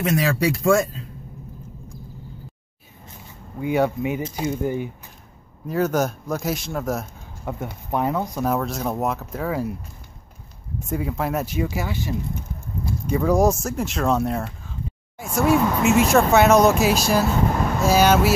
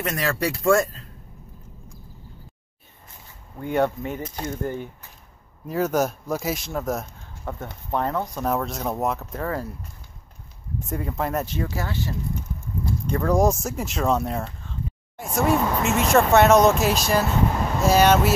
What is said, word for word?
in there, Bigfoot. We have made it to the near the location of the of the final, so now we're just gonna walk up there and see if we can find that geocache and give it a little signature on there. Right, so we we reached our final location, and we